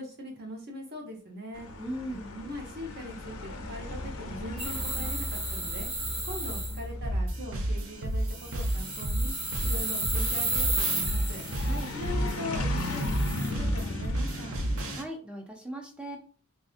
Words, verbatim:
一緒に楽しめそうですね。うん、この前シンカについて聞かれた時に全然答えれなかったので、今度聞かれたら今日教えていただいたことを参考にいろいろ教えてあげようと思います。はい、こちらこそありがとうございました。はい、どういたしまして。